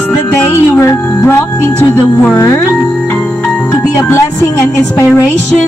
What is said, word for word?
The day you were brought into the world to be a blessing and inspiration